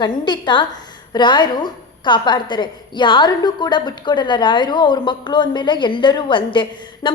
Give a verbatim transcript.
ಖಂಡಿತ ರಾಯರು ಕಾಪಾಡ್ತಾರೆ. ಯಾರನ್ನೂ ಕೂಡ ಬಿಟ್ಕೊಡಲ್ಲ ರಾಯರು. ಅವ್ರ ಮಕ್ಕಳು ಅಂದಮೇಲೆ ಎಲ್ಲರೂ ಒಂದೇ. ನಮ್ಮ